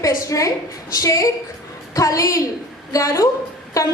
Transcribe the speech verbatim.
president Sheikh Khaleel గారు